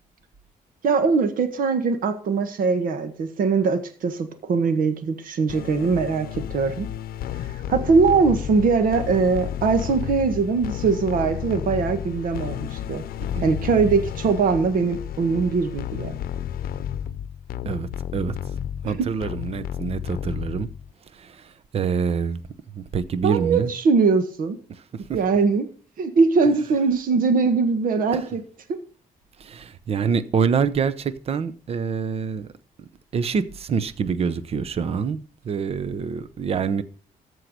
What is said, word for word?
Ya Onur, geçen gün aklıma şey geldi. Senin de açıkçası bu konuyla ilgili düşüncelerini merak ediyorum. Hatırlar mısın bir ara e, Aysun Kayacı'nın bir sözü vardı ve bayağı gündem olmuştu. Hani köydeki çobanla benim oyun bir mi diye. Evet, evet. Hatırlarım, net net hatırlarım. Ee, peki bir Sen ne mi? düşünüyorsun? Yani ilk önce senin düşüncelerini bir merak ettim. Yani oylar gerçekten eee, eşitmiş gibi gözüküyor şu an. Eee, yani